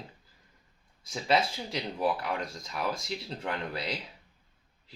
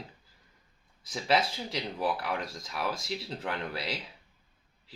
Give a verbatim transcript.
Sebastian didn't walk out of the house, he didn't run away.